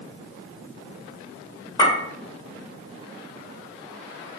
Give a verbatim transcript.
(no speech)